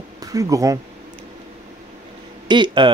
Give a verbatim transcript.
plus grand. Et euh,